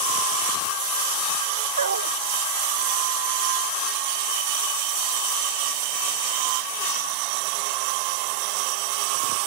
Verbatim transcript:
(no speech)